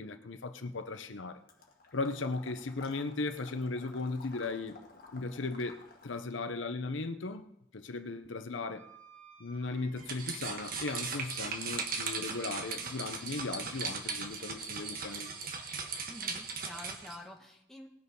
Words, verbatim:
ecco, mi faccio un po' trascinare. Però diciamo che sicuramente facendo un resoconto ti direi mi piacerebbe traslare l'allenamento, mi piacerebbe traslare un'alimentazione più sana e anche un sonno più regolare durante i miei viaggi o anche quando sono venuti. Chiaro, chiaro. In